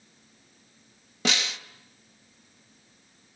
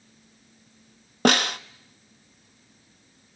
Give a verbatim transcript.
(no speech)